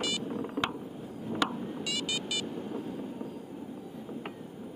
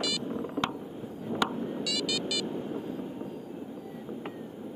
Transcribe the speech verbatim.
(no speech)